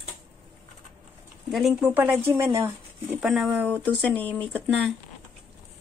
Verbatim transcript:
Galing mo pala, Jim, ano? Hindi pa nautusan eh, umikot na.